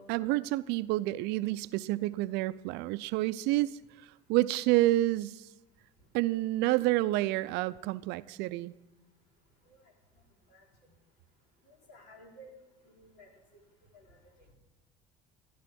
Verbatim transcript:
I've heard some people get really specific with their flower choices, which is another layer of complexity.